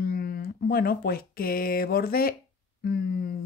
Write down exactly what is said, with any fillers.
Bueno, pues que borde mmm,